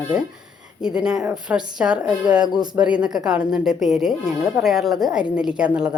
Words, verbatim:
അത് ഇതിനെ fresh star gooseberry എന്നൊക്കെ കാണുന്നുണ്ട് പേര്. ഞങ്ങൾ പറയാറുള്ളത് അരിനെല്ലിക്ക എന്നുള്ളതാണ്.